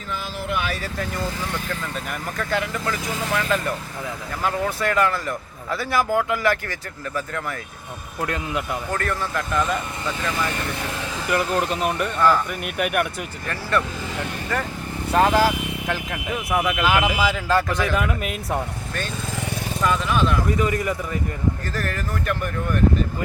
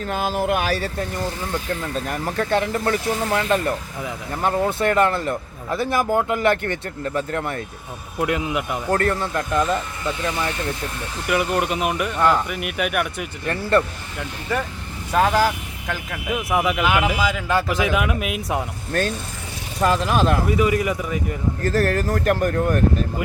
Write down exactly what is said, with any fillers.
നാനൂറ് ആയിരത്തി അഞ്ഞൂറിനും വെക്കുന്നുണ്ട്. നമുക്ക് കറണ്ടും വെളിച്ചൊന്നും വേണ്ടല്ലോ, നമ്മൾ റോഡ് സൈഡാണല്ലോ. അത് ഞാൻ ബോട്ടലിലാക്കി വെച്ചിട്ടുണ്ട് ഭദ്രമായിട്ട്, പൊടിയൊന്നും തട്ടാതെ പൊടിയൊന്നും തട്ടാതെ ഭദ്രമായിട്ട് വെച്ചിട്ടുണ്ട്. കുട്ടികൾക്ക് കൊടുക്കുന്നതുകൊണ്ട് നീറ്റായിട്ട് അടച്ചു വെച്ചിട്ട് രണ്ടും. ഇത് സാധാ കൽക്കണ്ട്, സാധാ കൽക്കണ്ടന്മാരുണ്ടാക്കും. പക്ഷേ ഇതാണ് മെയിൻ സാധനം, മെയിൻ സാധനം അതാണ്. ഇത് ഒരു കിലോ എത്ര റേറ്റ് വരുന്നത്? ഇത് എഴുന്നൂറ്റമ്പത് രൂപ വരുന്നത്.